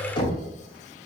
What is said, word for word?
(no speech)